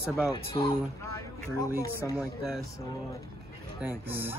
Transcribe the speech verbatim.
It's about two, three weeks, something like that. So thanks.